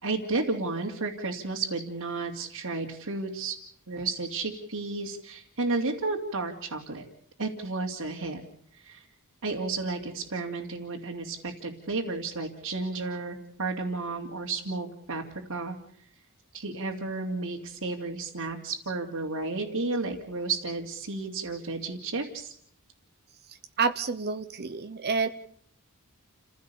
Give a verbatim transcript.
I did one for Christmas with nuts, dried fruits, roasted chickpeas, and a little dark chocolate. It was a hit. I also like experimenting with unexpected flavors like ginger, cardamom, or smoked paprika. Do you ever make savory snacks for variety, like roasted seeds or veggie chips? Absolutely. And